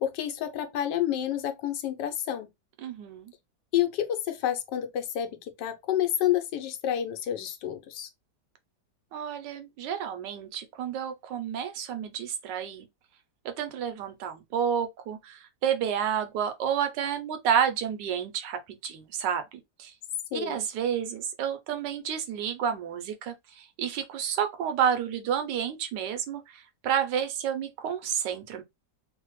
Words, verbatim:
porque isso atrapalha menos a concentração. Uhum. E o que você faz quando percebe que está começando a se distrair nos seus estudos? Olha, geralmente, quando eu começo a me distrair, eu tento levantar um pouco, beber água ou até mudar de ambiente rapidinho, sabe? E Sim. às vezes eu também desligo a música e fico só com o barulho do ambiente mesmo para ver se eu me concentro.